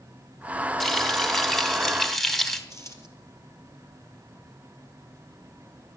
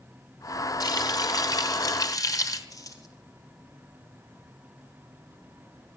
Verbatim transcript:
(no speech)